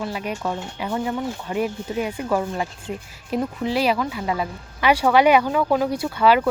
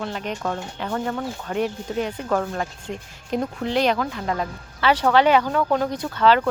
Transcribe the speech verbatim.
এখন লাগে গরম, এখন যেমন ঘরের ভিতরে আছে গরম লাগছে, কিন্তু খুললেই এখন ঠান্ডা লাগবে। আর সকালে এখনও কোনো কিছু খাওয়ার